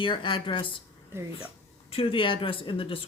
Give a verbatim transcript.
your address there you go. to the address in the description.